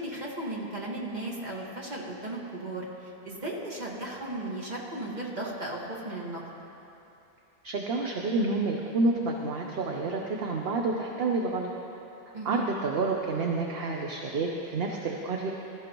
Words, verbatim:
بيخافوا من كلام الناس أو الفشل قدام الكبار، إزاي نشجعهم يشاركوا من غير ضغط أو خوف من النقد؟ شجعوا الشباب إن هم يكونوا في مجموعات صغيرة تدعم بعض وتحتوي الغلط. عرض مهم. التجارب كمان ناجحة للشباب في نفس القرية